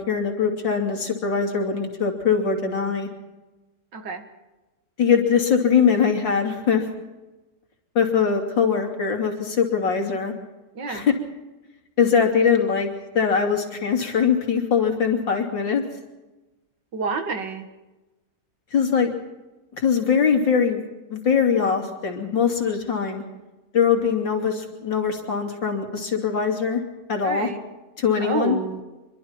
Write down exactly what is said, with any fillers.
here in the group chat and the supervisor wanting to approve or deny. Okay. The disagreement I had with with a coworker, with a supervisor, Yeah. is that they didn't like that I was transferring people within five minutes. Why? Cause like, cause very, very, very often, most of the time, there would be no res- no response from a supervisor at all Right. to anyone. Oh.